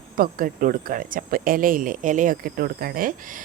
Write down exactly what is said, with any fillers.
ചപ്പൊക്കെ ഇട്ട് കൊടുക്കുകയാണ്. ചപ്പ് ഇലയില്ലേ, ഇലയൊക്കെ ഇട്ട് കൊടുക്കുകയാണ്.